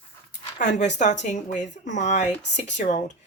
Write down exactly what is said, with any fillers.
And we're starting with my six-year-old.